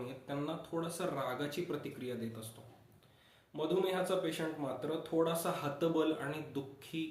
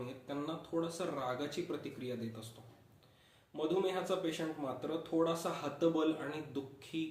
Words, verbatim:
त्यांना थोडासा रागाची प्रतिक्रिया देत असतो. मधुमेहाचा पेशंट मात्र थोडासा हतबल आणि दुःखी